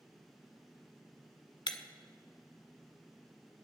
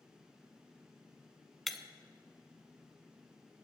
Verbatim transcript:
(no speech)